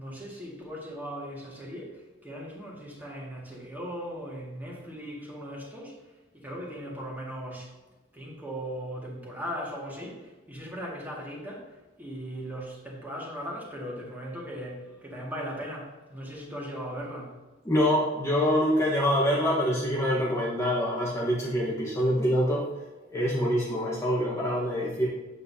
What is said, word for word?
No sé si tú has llegado a ver esa serie, que ahora mismo no sé si está en H B O, en Netflix o uno de estos, y creo que tiene por lo menos cinco temporadas o algo así, y sí es verdad que es larguita y las temporadas son largas, pero te prometo que, que también vale la pena. No sé si tú has llegado a verla. No, yo nunca he llegado a verla, pero sí que me lo han recomendado. Además me han dicho que el episodio piloto es buenísimo, es algo que no paraban de decir.